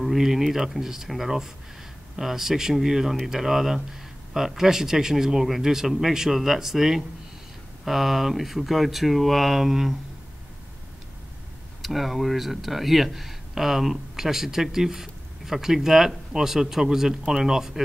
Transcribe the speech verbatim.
really need, I can just turn that off. Uh, section view, I don't need that either. But clash detection is what we're going to do, so make sure that that's there. Um, if we go to um, uh, where is it? Uh, here, um, Clash Detective. If I click that, also toggles it on and off.